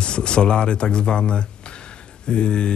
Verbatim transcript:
solary tak zwane.